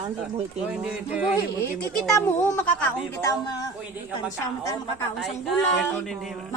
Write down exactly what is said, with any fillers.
Ang gibuhit mo. Buhi, kita mo makakaon kita ma. Tansya mo tayo makakaon sa gulay.